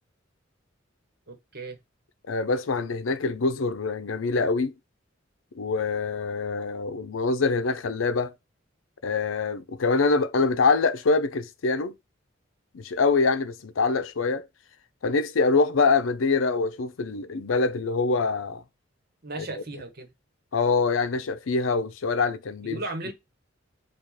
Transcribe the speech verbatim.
اوكي. آه، بسمع ان هناك الجزر جميلة قوي، و... والمناظر هناك خلابة. آه، وكمان انا ب... انا متعلق شوية بكريستيانو، مش قوي يعني بس متعلق شوية. فنفسي اروح بقى ماديرا واشوف ال- البلد اللي هو نشأ فيها وكده. اه يعني نشأ فيها، والشوارع اللي كان بيقولوا بيمشي فيها. عاملين